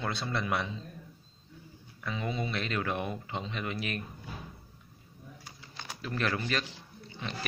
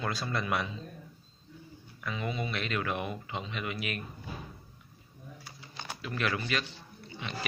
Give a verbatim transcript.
Một lối sống lành mạnh, ăn uống ngủ nghỉ điều độ, thuận theo tự nhiên, đúng giờ đúng giấc, hạn chế